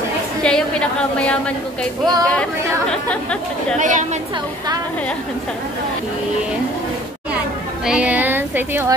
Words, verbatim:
Siya yung pinakamayaman ko kaibigan. Wow, mayaman. Mayaman sa utang. Mayaman sa utang. Ayan. Ayan. So ito yung